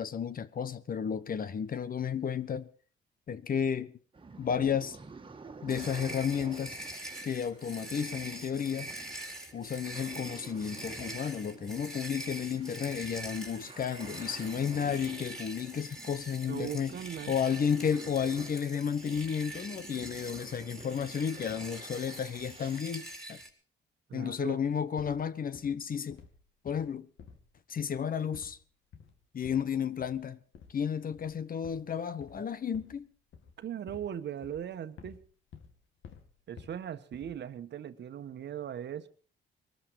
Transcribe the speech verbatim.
son muchas cosas, pero lo que la gente no toma en cuenta es que varias de esas herramientas que automatizan en teoría usan el conocimiento humano. Lo que uno publica en el internet, ellas van buscando, y si no hay nadie que publique esas cosas en internet o alguien que o alguien que les dé mantenimiento, no tiene donde sacar información y quedan obsoletas ellas también. Entonces lo mismo con las máquinas. Si, si se, por ejemplo, si se va la luz y ellos no tienen planta, ¿quién le toca hacer todo el trabajo? A la gente. Claro, volver a lo de antes. Eso es así, la gente le tiene un miedo a eso.